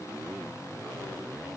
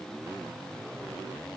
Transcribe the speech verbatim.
(no speech)